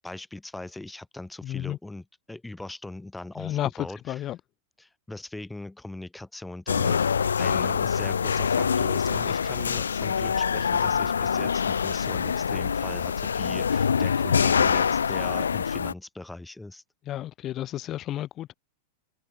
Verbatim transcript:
beispielsweise, ich habe dann zu viele Mhm. und äh, Überstunden dann aufgebaut, Nachvollziehbar, ja. weswegen Kommunikation dann ein sehr großer Faktor ist. Und ich kann von Glück sprechen, dass ich bis jetzt noch nicht so einen Extremfall hatte wie der Kollege jetzt, der im Finanzbereich ist. Ja, okay, das ist ja schon mal gut.